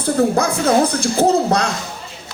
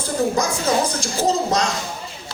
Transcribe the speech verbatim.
Você não basta, não, você de corumbá.